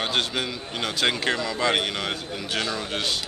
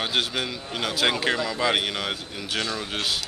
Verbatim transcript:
I've just been, you know, taking care of my body, you know, in general, just